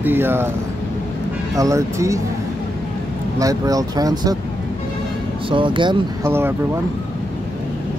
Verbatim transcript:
The uh, L R T, Light Rail Transit. So again, hello everyone.